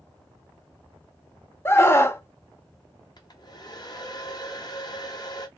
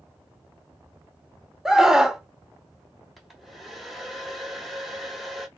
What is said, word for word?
(no speech)